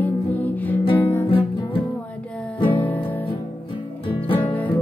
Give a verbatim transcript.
(no speech)